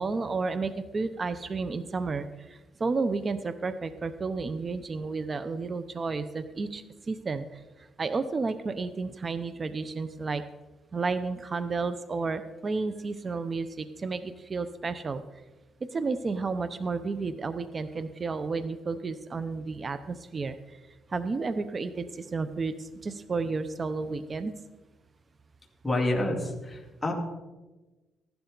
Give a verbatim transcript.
or making fruit ice cream in summer. Solo weekends are perfect for fully engaging with the little joys of each season. I also like creating tiny traditions like lighting candles or playing seasonal music to make it feel special. It's amazing how much more vivid a weekend can feel when you focus on the atmosphere. Have you ever created seasonal fruits just for your solo weekends? Why, yes.